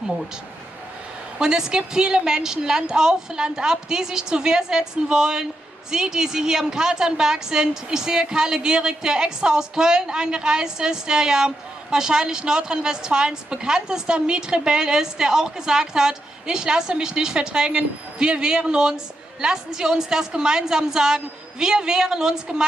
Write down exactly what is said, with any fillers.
Mut. Und es gibt viele Menschen, Land auf, Land ab, die sich zur Wehr setzen wollen. Sie, die Sie hier im Katernberg sind. Ich sehe Kalle Gehrig, der extra aus Köln angereist ist, der ja wahrscheinlich Nordrhein-Westfalens bekanntester Mietrebell ist, der auch gesagt hat, ich lasse mich nicht verdrängen, wir wehren uns. Lassen Sie uns das gemeinsam sagen, wir wehren uns gemeinsam.